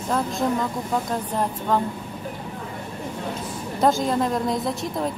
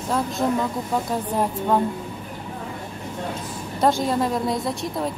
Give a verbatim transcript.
Также могу показать вам. Даже я, наверное, зачитывать